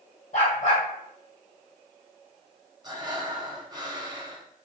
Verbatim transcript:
(no speech)